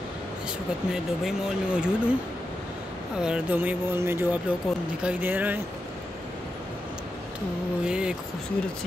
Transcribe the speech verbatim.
इस वक्त मैं दुबई मॉल में मौजूद हूँ और दुबई मॉल में जो आप लोगों को दिखाई दे रहा है तो ये एक खूबसूरत सी